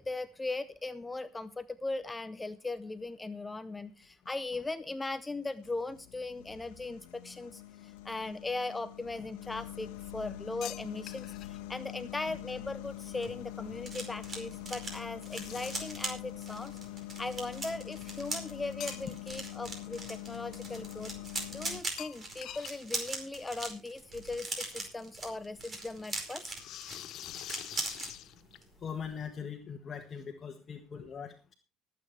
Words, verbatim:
They create a more comfortable and healthier living environment. I even imagine the drones doing energy inspections and A I optimizing traffic for lower emissions, and the entire neighborhood sharing the community batteries. But as exciting as it sounds, I wonder if human behavior will keep up with technological growth. Do you think people will willingly adopt these futuristic systems or resist them at first? Human nature is interesting because people rush